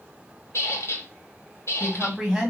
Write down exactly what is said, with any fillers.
Do you comprehend?